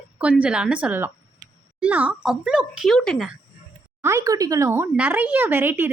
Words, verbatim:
கொஞ்சலான்னு சொல்லலாம். எல்லாம் அவ்வளோ க்யூட்டுங்க. நாய்க்குட்டிகளும் நிறைய வெரைட்டி